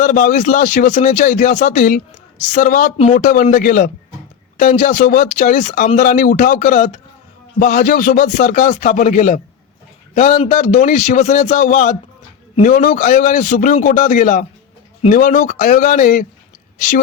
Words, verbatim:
हजार बावीस ला शिवसेनेच्या इतिहासातील सर्वात मोठं बंड केलं. त्यांच्यासोबत चाळीस आमदारांनी उठाव करत भाजपसोबत सरकार स्थापन केलं. त्यानंतर दोन्ही शिवसेनेचा वाद निवडणूक आयोगाने सुप्रीम कोर्टात गेला. निवडणूक आयोगाने शिव